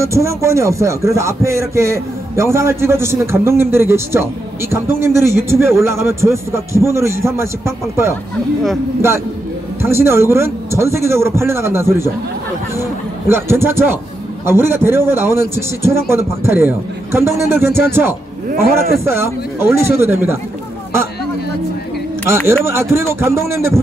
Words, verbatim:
초상권이 없어요. 그래서 앞에 이렇게 영상을 찍어주시는 감독님들이 계시죠? 이 감독님들이 유튜브에 올라가면 조회수가 기본으로 이, 삼만씩 빵빵 떠요. 그러니까 당신의 얼굴은 전 세계적으로 팔려나간다는 소리죠. 그러니까 괜찮죠? 아, 우리가 데려오고 나오는 즉시 초상권은 박탈이에요. 감독님들 괜찮죠? 아, 허락했어요. 아, 올리셔도 됩니다. 아, 아 여러분, 아 그리고 감독님들